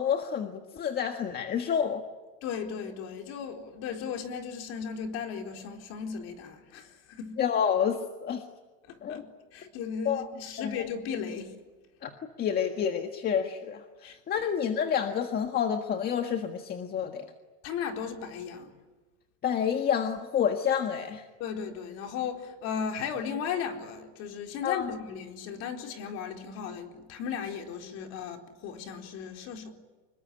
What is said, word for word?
我很不自在，很难受。对对对，就对，所以我现在就是身上就带了一个双双子雷达，笑死！就是识别就避雷。避雷避雷，确实啊。那你那两个很好的朋友是什么星座的呀？他们俩都是白羊。白羊火象哎。对对对，然后呃还有另外两个，就是现在不怎么联系了，但之前玩的挺好的，他们俩也都是呃火象是射手。